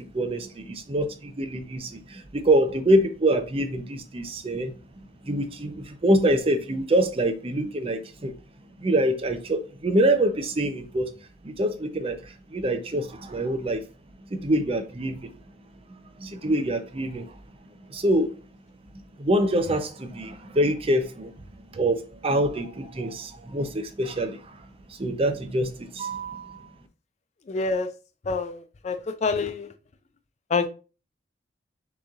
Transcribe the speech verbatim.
honestly, it's not really easy because the way people are behaving these days, eh, you will you, once like self, you just like be looking like you like I trust. You may not even be saying it, but you just looking like you that I trust with my whole life. See the way you are behaving. See the way you are behaving. So one just has to be very careful of how they do things, most especially. So that is just it. Yes, um, I totally, I